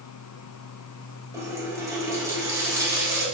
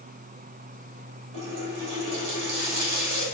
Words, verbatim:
(no speech)